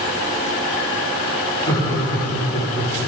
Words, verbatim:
(no speech)